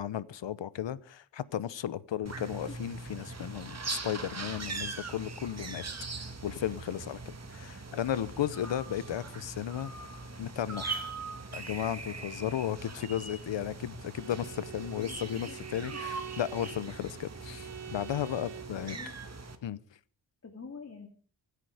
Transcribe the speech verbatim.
عمل بصوابعه كده. حتى نص الابطال اللي كانوا واقفين في ناس منهم سبايدر مان والناس ده كله كله مات والفيلم خلص على كده. انا الجزء ده بقيت قاعد في السينما متنح. يا جماعه انتوا بتهزروا، هو اكيد في جزء يعني، اكيد اكيد ده نص الفيلم ولسه في نص تاني. لا هو الفيلم خلص كده بعدها بقى ب- يعني مم. طب هو يعني